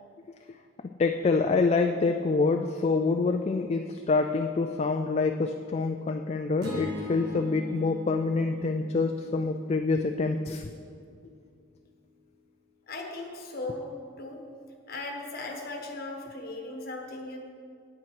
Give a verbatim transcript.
Tactile, I like that word. So, woodworking is starting to sound like a strong contender. It feels a bit more permanent than just some of previous attempts. I think so too. And the satisfaction of creating something